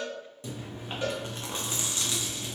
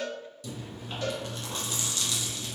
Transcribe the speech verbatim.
(no speech)